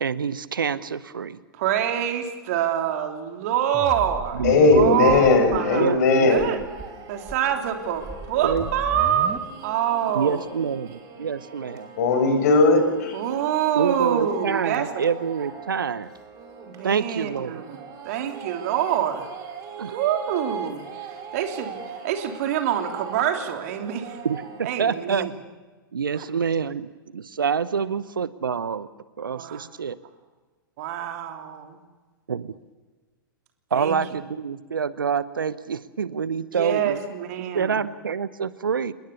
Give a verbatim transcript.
And he's cancer-free. Praise the Lord. Amen. Oh, amen. The size of a football? Oh. Yes, ma'am. Yes, ma'am. Won't he do it? Ooh, that's every time. Thank man. you, Lord. Thank you, Lord. Ooh. They should they should put him on a commercial. Amen. Amen. Yes, ma'am. The size of a football across wow. his chest. Wow. All I could do is tell God thank you when he told yes, me that I'm cancer free.